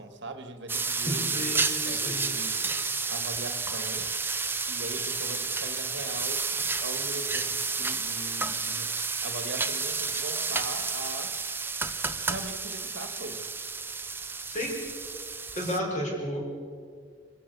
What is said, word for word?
sabe? A gente vai ter que avaliação e aí a pessoa vai ter que sair na real ao processo de avaliação e você voltar a realmente executar a coisa. Sim, exato, é tipo